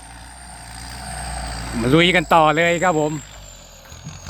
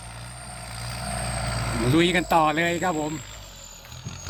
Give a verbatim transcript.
ลุยกันต่อเลยครับผม